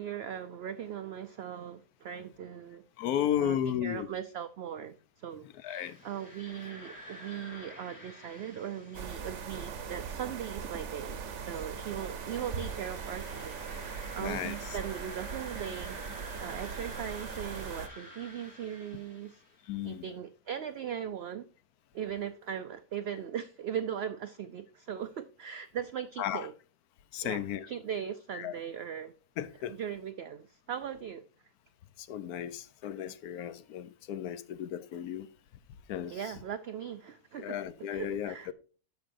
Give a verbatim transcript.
Here I'm working on myself, trying to uh, take care of Oh, myself more. So right. uh, we we uh, decided or we agreed that Sunday is my day. So she will we will take care of our kids. I'll be Nice. spending the whole day uh, exercising, watching T V series, Mm. eating anything I want, even if I'm even even though I'm acidic. So that's my cheat Ah, day. Yeah, same here. cheat day is Sunday or during weekends. How about you? So nice. So nice for your husband. So nice to do that for you. Yeah, Because, lucky me. yeah, yeah, yeah, yeah.